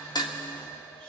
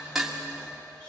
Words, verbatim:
(no speech)